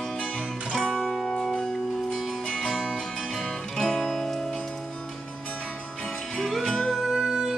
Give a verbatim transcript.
(no speech)